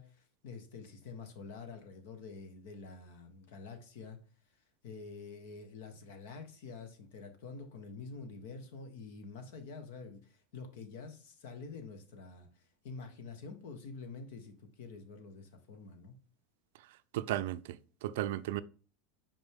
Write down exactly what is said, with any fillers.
desde el sistema solar, alrededor de, de la galaxia, eh, las galaxias interactuando con el mismo universo y más allá, o sea, lo que ya sale de nuestra imaginación posiblemente, si tú quieres verlo de esa forma, ¿no? Totalmente, totalmente. Me